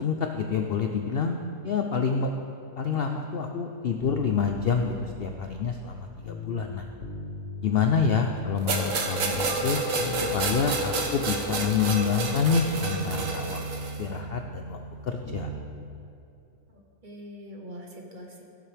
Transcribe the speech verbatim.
singkat gitu ya, boleh dibilang ya paling paling lama tuh aku tidur lima jam gitu setiap harinya selama tiga bulan. Nah, gimana ya kalau menurut kamu itu supaya aku bisa menyeimbangkan nih antara waktu istirahat dan waktu kerja? Oke, wah situasi